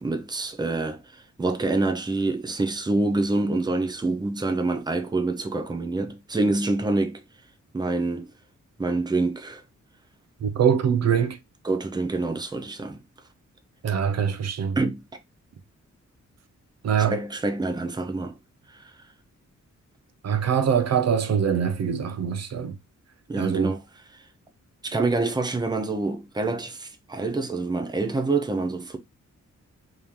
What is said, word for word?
mit äh, Wodka Energy ist nicht so gesund und soll nicht so gut sein, wenn man Alkohol mit Zucker kombiniert. Deswegen ist Gin Tonic mein, mein Drink, Go-to-Drink. Go-to-Drink, genau, das wollte ich sagen. Ja, kann ich verstehen. Naja, Schmeckt, schmeckt mir halt einfach immer. aber Kater, Kater ist schon sehr nervige Sache, muss ich sagen. Ja, Also, genau. Ich kann mir gar nicht vorstellen, wenn man so relativ alt ist, also wenn man älter wird, wenn man so